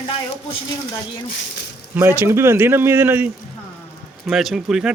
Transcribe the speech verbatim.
ਠੰਡਾ ਹੈ ਉਹ ਕੁਝ ਨਹੀਂ ਹੁੰਦਾ ਜੀ ਇਹਨੂੰ ਮੈਚਿੰਗ ਵੀ ਪੈਂਦੀ ਨੰਮੀ ਇਹਦੇ ਨਾਲ ਜੀ ਹਾਂ ਮੈਚਿੰਗ ਪੂਰੀ